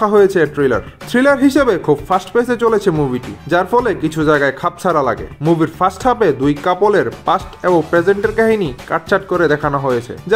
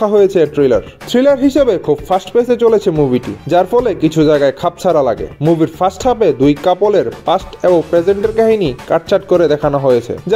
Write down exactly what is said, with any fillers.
হয়েছে trailer thriller হিসেবে খুব ফাস্ট পেসে চলেছে মুভিটি, যার ফলে কিছু জায়গায় খাপছাড়া লাগে। মুভির ফার্স্ট হাফে দুই কাপলের পাস্ট এবং প্রেজেন্টের কাহিনী কাটছাট করে দেখানো হয়েছে।